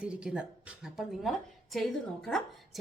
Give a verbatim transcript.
തിരിക്കുന്നത്. അപ്പം നിങ്ങൾ ചെയ്തു നോക്കണം.